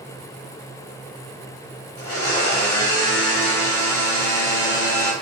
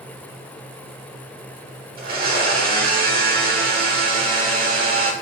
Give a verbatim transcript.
(no speech)